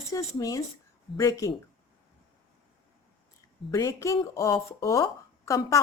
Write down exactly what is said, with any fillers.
Paralysis means breaking. Breaking of a compound